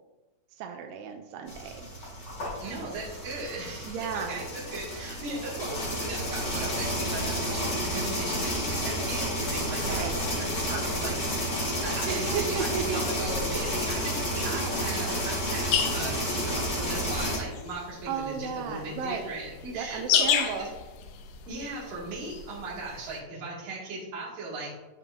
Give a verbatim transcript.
Saturday and Sunday. No, that's good. Yeah. Okay, that's good. I mean, that's what that's kind of what I'm thinking. Like, my perspective is just a little bit different. Yep, understandable. Yeah, for me, oh my gosh, like if I had kids, I feel like